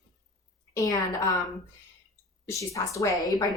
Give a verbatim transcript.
And um, she's passed away by